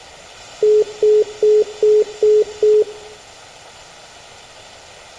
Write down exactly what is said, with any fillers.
(no speech)